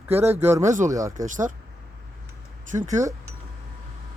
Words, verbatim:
görev görmez oluyor arkadaşlar. Çünkü